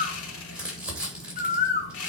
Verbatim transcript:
(no speech)